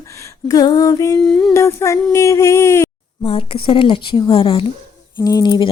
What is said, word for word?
గోవింద సన్నిధి. మార్గశిర లక్ష్మీ వారాలు నేను ఈ